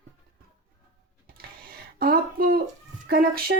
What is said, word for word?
आप कनेक्शन